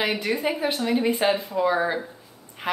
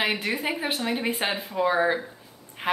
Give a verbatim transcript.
I do think there's something to be said for